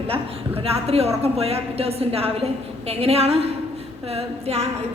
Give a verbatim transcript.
രാത്രി ഉറക്കം പോയാൽ പിറ്റേ ദിവസം രാവിലെ എങ്ങനെയാണ്